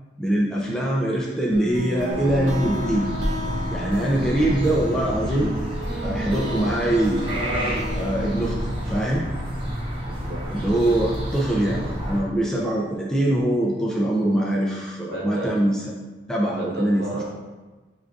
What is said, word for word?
من الافلام عرفت اللي هي الى يوم الدين. يعني انا قريب ده والله العظيم حضرته معاي ابن اختي، فاهم؟ اللي هو طفل، يعني انا عمري سبعة وثلاثين وهو طفل عمره ما عارف ما تم سبعة او ثمانية سنين.